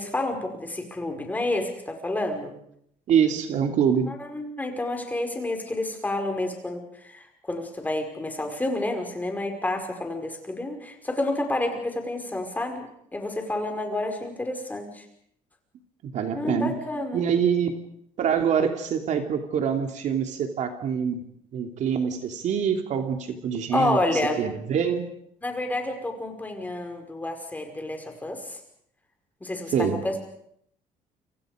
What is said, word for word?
fala um pouco desse clube, não é esse que você está falando? Isso, é um clube. Ah, então acho que é esse mesmo que eles falam mesmo quando, quando você vai começar o filme, né, no cinema, e passa falando desse clube. Só que eu nunca parei para prestar atenção, sabe? E você falando agora achei interessante. Vale a Ah, pena. E bacana. aí, para agora que você está aí procurando um filme, você está com um clima específico, algum tipo de gênero que você queira Olha, ver? na verdade eu tô acompanhando a série The Last of Us. Não sei se você está Sei. acompanhando.